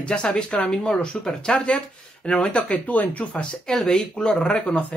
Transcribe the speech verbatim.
Ya sabéis que ahora mismo los Superchargers, en el momento que tú enchufas el vehículo, reconoce